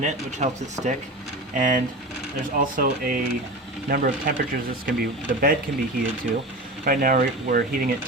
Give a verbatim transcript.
it, which helps it stick, and there's also a number of temperatures this can be, the bed can be heated to. Right now we're heating it